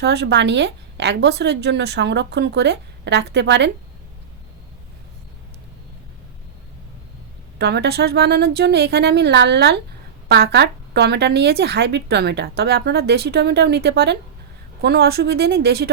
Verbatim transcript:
Sauce বানিয়ে এক বছরের জন্য সংরক্ষণ করে রাখতে পারেন। টমেটো সস বানানোর জন্য এখানে আমি লাল লাল পাকা টমেটো নিয়েছি, হাইব্রিড টমেটো, তবে আপনারা দেশি টমেটোও নিতে পারেন, কোনো অসুবিধে নেই। দেশি